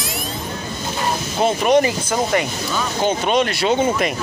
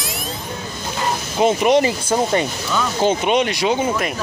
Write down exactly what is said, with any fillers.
Controle você não tem. Controle, jogo não tem.